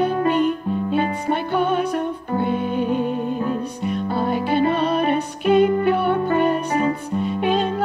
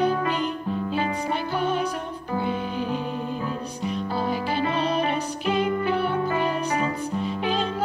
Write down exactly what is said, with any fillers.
It's my cause of praise. I cannot escape your presence in